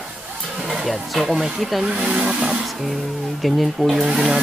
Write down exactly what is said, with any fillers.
Yan. So kung makikita nyo mga paps, eh, ganyan po yung ginagawa.